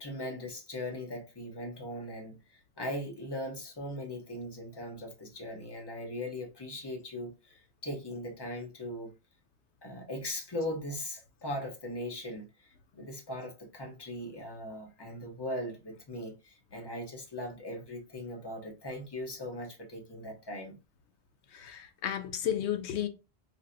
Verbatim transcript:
tremendous journey that we went on, and I learned so many things in terms of this journey, and I really appreciate you taking the time to uh, explore this part of the nation, this part of the country, uh, and the world with me. And I just loved everything about it. Thank you so much for taking that time. Absolutely.